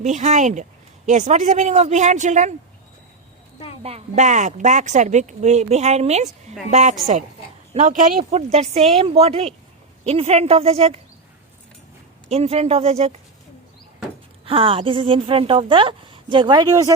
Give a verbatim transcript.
Behind. Yes, what is the meaning of behind, children? Back. Back. Back side. Be, be, behind means back, back side. side. Now can you put the same bottle in front of the jug? In front of the jug. Ha, this is in front of the jug. Why do you say